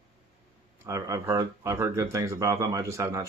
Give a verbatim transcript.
I've, I've heard I've heard good things about them. I just have not